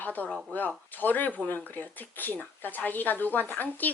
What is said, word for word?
하더라고요. 저를 보면 그래요, 특히나. 그러니까 자기가 누구한테 안 끼고